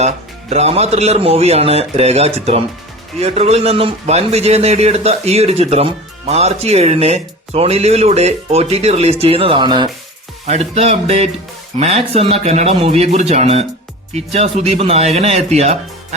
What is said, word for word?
Drama thriller മൂവിയാണ് രേഖാചിത്രം. തിയേറ്ററുകളിൽ നിന്നും വൻ വിജയം നേടിയെടുത്ത ഈ ഒരു ചിത്രം മാർച്ച് ഏഴിന് Sony ലിവിലൂടെ O T T release ചെയ്യുന്നതാണ്. അടുത്ത അപ്ഡേറ്റ് മാക്സ് എന്ന കന്നഡ മൂവിയെ കുറിച്ചാണ്. കിച്ച സുദീപ് നായകനായെത്തിയ